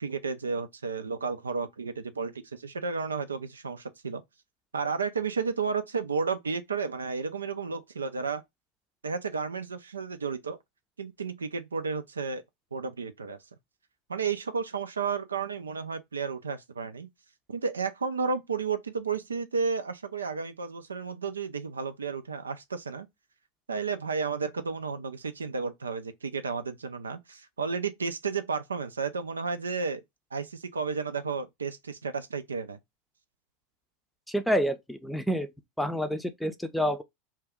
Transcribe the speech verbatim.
ক্রিকেটের যে হচ্ছে লোকাল ঘরোয়া ক্রিকেটে যে পলিটিক্স আছে সেটার কারণে হয়তো কিছু সমস্যা ছিল। আর আরো একটা বিষয় যে তোমার হচ্ছে বোর্ড অফ ডিরেক্টরে মানে এরকম এরকম লোক ছিল যারা দেখা যাচ্ছে গার্মেন্টস ব্যবসার সাথে জড়িত, কিন্তু তিনি ক্রিকেট বোর্ডের হচ্ছে বোর্ড অফ ডিরেক্টরে আছে। মানে এই সকল সমস্যার কারণে মনে হয় প্লেয়ার উঠে আসতে পারেনি। কিন্তু এখন ধরো পরিবর্তিত পরিস্থিতিতে আশা করি আগামী পাঁচ বছরের মধ্যেও যদি দেখি ভালো প্লেয়ার উঠে আসতেছে না, তাইলে ভাই আমাদেরকে তো মনে হয় অন্য কিছুই চিন্তা করতে হবে যে ক্রিকেট আমাদের জন্য না। অলরেডি টেস্টে যে পারফরমেন্স, তাই তো মনে হয় যে আইসিসি কবে যেন দেখো টেস্ট স্ট্যাটাসটাই কেড়ে নেয়। সেটাই আর কি, মানে বাংলাদেশের টেস্টে যা